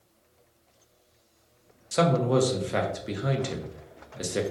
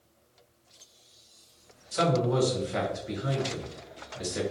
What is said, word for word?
Someone was in fact behind him, as if